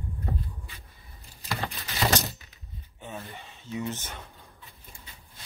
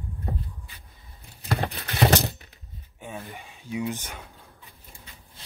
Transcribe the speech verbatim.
and use